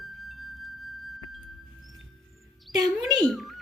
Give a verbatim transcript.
তেমনি